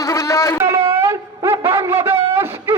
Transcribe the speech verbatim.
Bangladesh